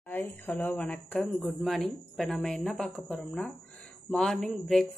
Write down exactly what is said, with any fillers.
Hi hello வணக்கம் good morning. இப்போ நம்ம என்ன பார்க்க போகிறோம்னா மார்னிங் பிரேக்